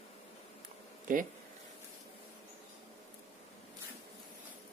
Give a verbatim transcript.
Oke.